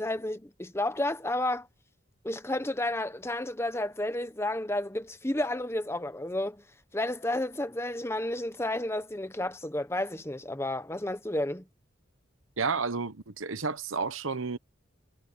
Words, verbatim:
heißt nicht, ich glaube das, aber ich könnte deiner Tante da tatsächlich sagen, da gibt es viele andere, die das auch glauben. Also vielleicht ist das jetzt tatsächlich mal nicht ein Zeichen, dass die in die Klapse gehört, weiß ich nicht. Aber was meinst du denn? Ja, also ich habe es auch schon